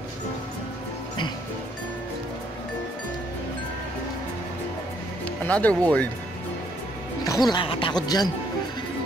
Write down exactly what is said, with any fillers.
Another world. Ako, nakakatakot dyan.